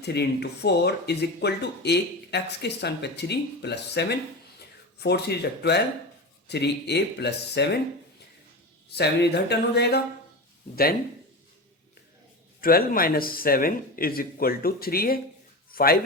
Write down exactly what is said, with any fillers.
three into four is equal to एक x के स्थान पर three plus seven, four three is twelve, three A plus seven, seven इधर turn हो जाएगा, then twelve minus seven is equal to three A, five